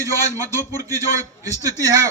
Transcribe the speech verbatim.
जो आज मधुपुर की जो स्थिति है